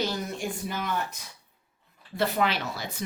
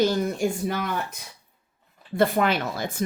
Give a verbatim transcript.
is not the final. It's